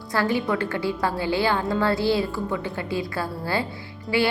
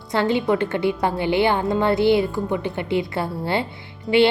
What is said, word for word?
சங்கிலி போட்டு கட்டியிருப்பாங்க இல்லையா, அந்த மாதிரியே இருக்கும் போட்டு கட்டியிருக்காங்க. இந்த